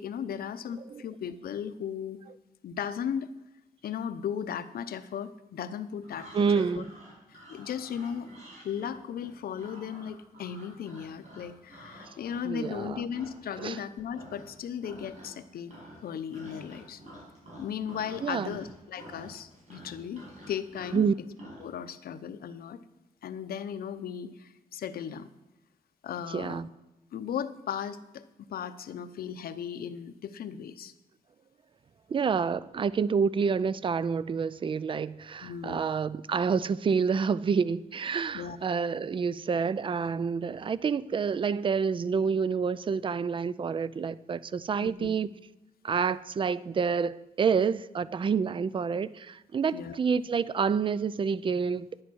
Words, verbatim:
you know there are some few people who doesn't you know do that much effort, doesn't put that much effort. Mm. Just you know luck will follow them like anything. Yeah, like you know they don't Yeah. even struggle that much, but still they get settled early in their lives. Meanwhile Yeah. others like us literally take time, explore or struggle a lot, and then you know we settle down. uh, Yeah. Both paths paths you know feel heavy in different ways. Yeah, I can totally understand what you were saying. Like, Mm. uh, I also feel the way Yeah. uh, you said, and I think uh, like there is no universal timeline for it. Like, but Mhm. society acts like there is a timeline for it, and that Yeah. creates like unnecessary guilt.